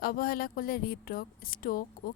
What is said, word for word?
অবহেলা করলে হৃদরোগ, স্ট্রোক ও